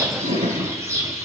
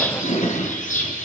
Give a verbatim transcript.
(no speech)